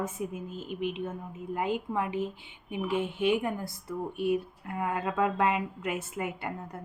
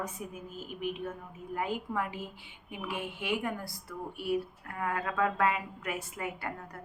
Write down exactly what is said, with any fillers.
ಭಾವಿಸಿದ್ದೀನಿ. ಈ ವಿಡಿಯೋ ನೋಡಿ ಲೈಕ್ ಮಾಡಿ. ನಿಮಗೆ ಹೇಗೆ ಅನ್ನಿಸ್ತು ಈ ರಬ್ಬರ್ ಬ್ಯಾಂಡ್ ಬ್ರೇಸ್ಲೆಟ್ ಅನ್ನೋದನ್ನು